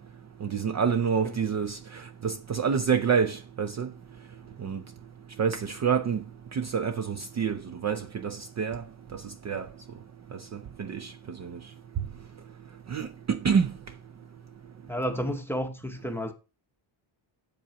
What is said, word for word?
Und die sind alle nur auf dieses, das, das alles sehr gleich, weißt du? Und ich weiß nicht, früher hatten Künstler einfach so einen Stil, so du weißt, okay, das ist der, das ist der, so, weißt du, finde ich persönlich. Ja, da, da muss ich dir auch zustimmen. Also